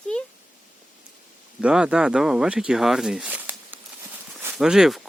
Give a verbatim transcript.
Ті? Да, да, давай, бачиш, який гарний. Ложи в,